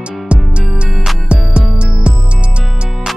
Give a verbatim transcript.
(no speech)